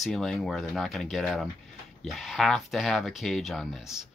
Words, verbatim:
ceiling where they're not going to get at them. You have to have a cage on this.